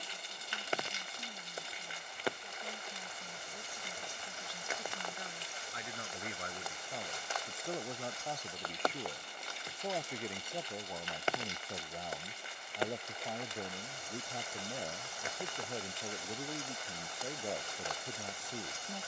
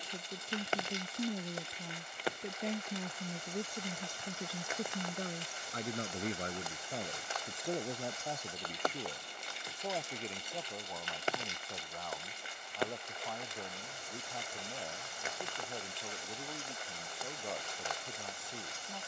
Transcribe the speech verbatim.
of the Tinky Bee scenario play, but James Martin was rigid in his cottage and couldn't go. I did not believe I would be followed, but still it was not possible to be sure. So after getting supper while my pony fed round, I left the fire burning, repacked the mare, and pushed ahead until it literally became so dark that I could not see. My